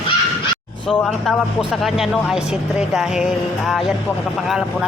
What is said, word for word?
So ang tawag po sa kanya no ay C three dahil uh, yan po ang ipapangalan po natin